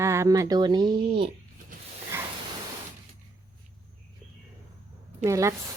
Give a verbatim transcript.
มาดูนี่แม่รัก